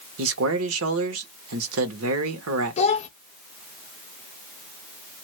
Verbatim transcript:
He squared his shoulders and stood very erect.